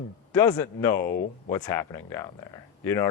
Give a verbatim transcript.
doesn't know what's happening down there. You know